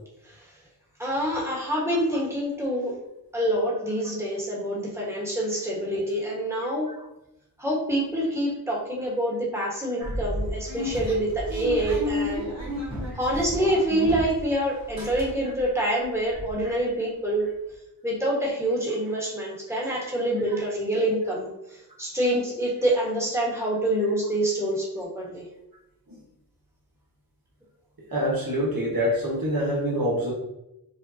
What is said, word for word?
Uh, I have been thinking too a lot these days about the financial stability and now how people keep talking about the passive income, especially with the A I. And honestly, I feel like we are entering into a time where ordinary people without a huge investments can actually build a real income streams if they understand how to use these tools properly. Absolutely, that's something I have been observing.